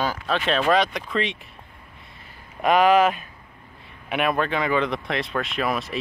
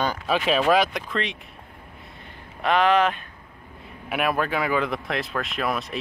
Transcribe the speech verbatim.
Uh, okay, we're at the creek. Uh, and then we're gonna go to the place where she almost ate.